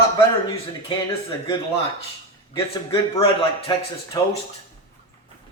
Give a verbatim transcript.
A lot better than using a can. This is a good lunch. Get some good bread like Texas toast.